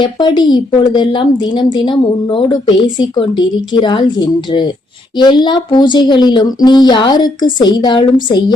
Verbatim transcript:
எப்படி இப்பொழுதெல்லாம் தினம் தினம் உன்னோடு பேசிக் கொண்டிருக்கிறாள் என்று. எல்லா பூஜைகளிலும் நீ யாருக்கு செய்தாலும் செய்ய